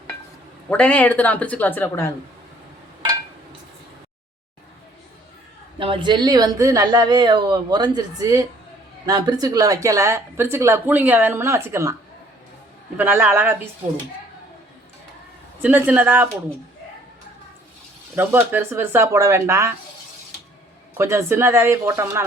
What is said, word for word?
உடனே எடுத்து நான் பிரிச்சுக்குள்ள வச்சிடக்கூடாது. நம்ம ஜெல்லி வந்து நல்லாவே உறைஞ்சிருச்சு. நான் பிரிச்சுக்குள்ள வைக்கலை. பிரிச்சுக்குள்ள கூலிங்காக வேணும்னா வச்சுக்கலாம். இப்போ நல்லா அழகாக பீஸ் போடுவோம். சின்ன சின்னதாக போடுவோம். ரொம்ப பெருசு பெருசாக போட வேண்டாம். கொஞ்சம் சின்னதாகவே போட்டோம்னா